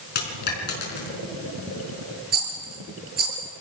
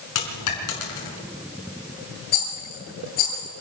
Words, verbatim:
(no speech)